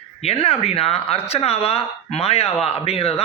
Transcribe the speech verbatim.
என்ன அப்படின்னா அர்ச்சனாவா மாயாவா அப்படிங்கிறது